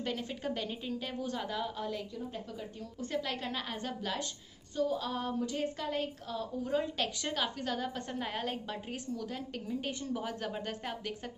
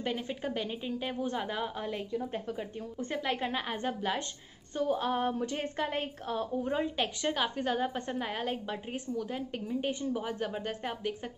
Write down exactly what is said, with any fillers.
Benefit का Beni tint है वो ज्यादा लाइक यू नो प्रेफर करती हूँ उसे अप्लाई करना as a blush. So so, uh, मुझे इसका लाइक ओवरऑल टेक्सचर काफी ज्यादा पसंद आया, like buttery smooth and pigmentation बहुत जबरदस्त है। आप देख सकते